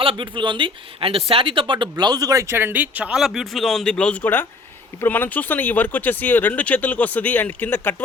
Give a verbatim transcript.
చాలా బ్యూటిఫుల్గా ఉంది. అండ్ శారీతో పాటు బ్లౌజ్ కూడా ఇచ్చాడండి, చాలా బ్యూటిఫుల్గా ఉంది బ్లౌజ్ కూడా. ఇప్పుడు మనం చూస్తున్న ఈ వర్క్ వచ్చేసి రెండు చేతులకు వస్తుంది అండ్ కింద కట్